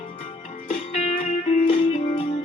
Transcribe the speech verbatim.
(no speech)